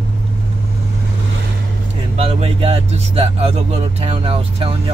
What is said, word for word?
And by the way, guys, this is that other little town I was telling you